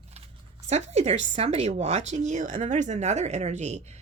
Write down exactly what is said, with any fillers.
So I feel like there's somebody watching you, and then there's another energy